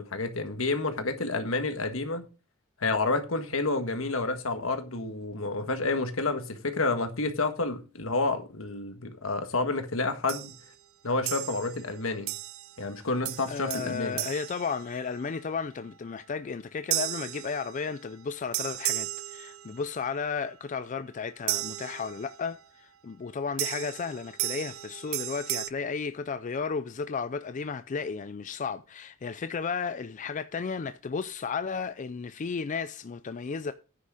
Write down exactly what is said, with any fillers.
الحاجات يعني بي ام والحاجات الألماني القديمة، هي العربية تكون حلوة وجميلة وراسة على الأرض وما فيهاش أي مشكلة، بس الفكرة لما بتيجي تعطل اللي هو ال- بيبقى صعب إنك تلاقي حد إن هو يشتغل في العربيات الألماني. يعني مش كل الناس تعرف تشتغل في آه الألماني. هي طبعا، هي الالماني طبعا انت بت- محتاج، انت كده كده قبل ما تجيب اي عربيه انت بتبص على ثلاث حاجات. بتبص على قطع الغيار بتاعتها متاحه ولا لا، وطبعا دي حاجه سهله انك تلاقيها في السوق دلوقتي، هتلاقي اي قطع غيار وبالذات العربيات قديمه هتلاقي، يعني مش صعب. هي الفكره بقى الحاجه التانية انك تبص على ان في ناس متميزه